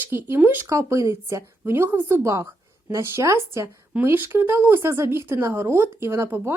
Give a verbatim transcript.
і мишка опиниться в нього в зубах. На щастя, мишці вдалося забігти на город, і вона побачила,